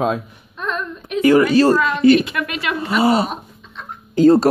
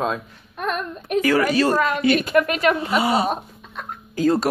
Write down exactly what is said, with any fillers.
Right. Um, it's twenty-four hours you can be done now. You go.